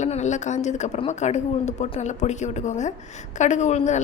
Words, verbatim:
நல்லா காஞ்சதுக்கப்புறமா கடுகு உளுந்து போட்டு நல்லா பொடிக்க விட்டுக்கோங்க. கடுகு உளுந்து